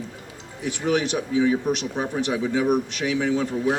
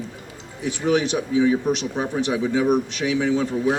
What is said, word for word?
It's really, you know, your personal preference. I would never shame anyone for wearing